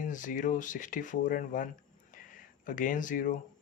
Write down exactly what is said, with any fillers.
zero, sixty-four and one, again zero,